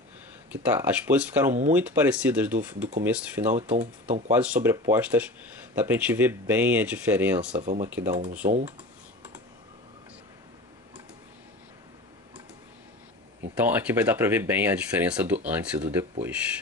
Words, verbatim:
Que tá, as poses ficaram muito parecidas do, do começo do final, então estão quase sobrepostas. Dá pra gente ver bem a diferença. Vamos aqui dar um zoom. Então aqui vai dar pra ver bem a diferença do antes e do depois.